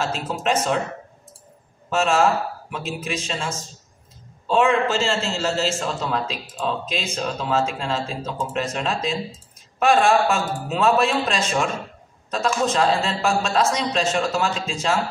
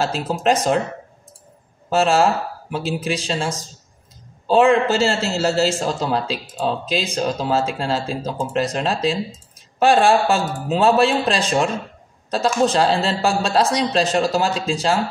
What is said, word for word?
ating compressor para mag-increase siya ng, or pwede natin ilagay sa automatic. Okay, so automatic na natin itong compressor natin para pag bumaba yung pressure, tatakbo siya, and then pag mataas na yung pressure, automatic din siyang